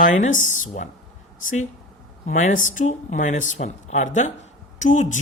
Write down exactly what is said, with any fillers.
minus one. See, minus two, minus one are the two